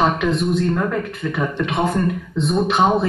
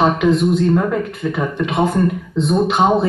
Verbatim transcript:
Doktor Susi Möbeck twittert, betroffen: So traurig.